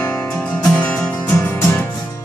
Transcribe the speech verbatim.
(no speech)